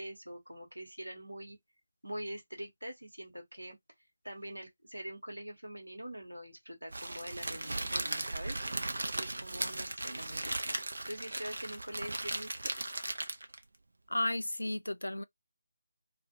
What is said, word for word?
eso, como que sí eran muy, muy estrictas y siento que también el ser un colegio femenino uno no disfruta como de las mismas formas, ¿sabes? Es como, no sé, no me gusta. ¿Tú sí estudiaste en un colegio mixto? Ay, sí, totalmente.